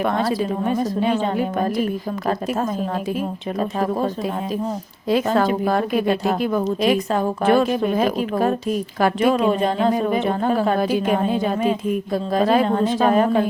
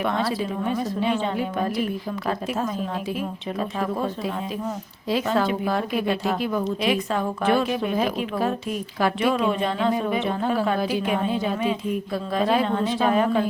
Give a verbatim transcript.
पाँच दिनों में सुनने वाली पहली कार्तिक महीने की कथा को सुनाती हूँ। एक साहूकार के बेटे की बहू थी। एक साहूकार के बेटे की बहू थी जो रोजाना में रोजाना गंगा जी नहाने जाती थी। गंगा जी नहाने जाया